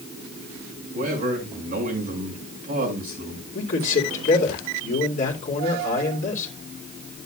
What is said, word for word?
Whoever, knowing them, pardons them. We could sit together. You in that corner, I in this.